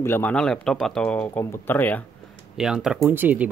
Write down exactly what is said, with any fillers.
bila mana laptop atau komputer ya yang terkunci